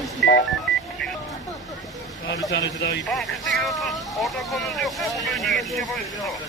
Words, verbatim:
Bir tanesi daha iyi. Tamam, kırk sekiz otuz. Orada konunuz yoksa bu bölgeye geçiş yapabilirsiniz ama.